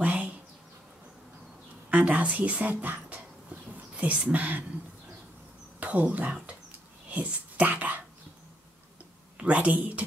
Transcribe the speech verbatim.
way. And as he said that, this man pulled out his dagger, ready to